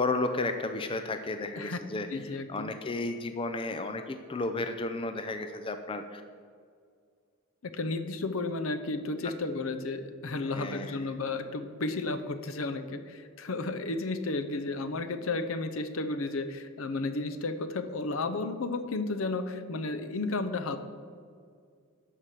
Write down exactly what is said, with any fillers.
বড়লোকের একটা বিষয় থাকে। দেখা গেছে যে জি, জি, একদম। অনেকেই জীবনে অনেক একটু লোভের জন্য দেখা গেছে যে আপনার একটা নির্দিষ্ট পরিমাণে আরকি একটু আ চেষ্টা করে যে লাভের হ্যাঁ, জন্য বা একটু বেশি লাভ করতে চায় অনেকে। তো এই জিনিসটাই আরকি যে আমার ক্ষেত্রে আরকি আমি চেষ্টা করি যে আ মানে জিনিসটা এক কথায় অ লাভ অল্প হোক কিন্তু যেন মানে ইনকামটা হাল